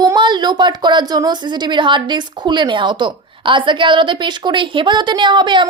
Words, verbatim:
প্রমাণ লোপাট করার জন্য সিসিটিভির হার্ড ডিস্ক খুলে নেওয়া হতো। আজ তাকে আদালতে পেশ করে হেফাজতে নেওয়া হবে।